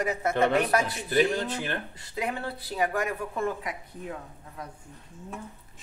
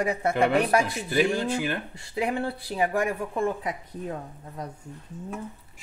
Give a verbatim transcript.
Agora tá, tá bem batidinho. Uns três minutinhos, né? Uns três minutinhos. Agora eu vou colocar aqui, ó, a vasilhinha.